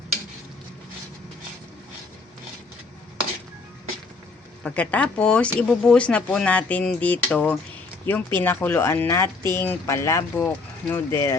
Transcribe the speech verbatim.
Pagkatapos, ibubuhos na po natin dito yung pinakuluan nating palabok noodle.